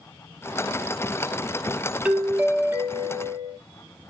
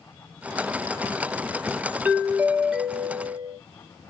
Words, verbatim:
(no speech)